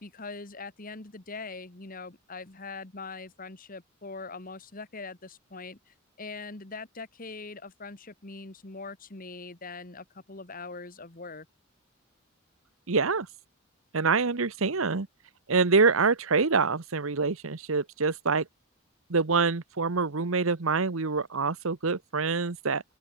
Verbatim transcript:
because at the end of the day, you know, I've had my friendship for almost a decade at this point, and that decade of friendship means more to me than a couple of hours of work. Yes, and I understand. And there are trade-offs in relationships, just like the one former roommate of mine, we were also good friends that